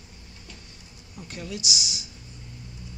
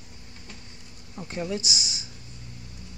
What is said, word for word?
Okay, let's